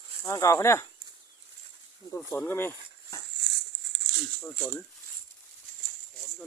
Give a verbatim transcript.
ทางเก่าเขาเนี่ยต้นสนก็มีต้นสน